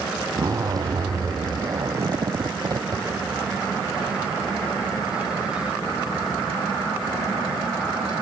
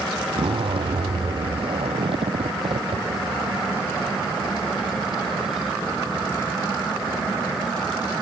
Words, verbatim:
(no speech)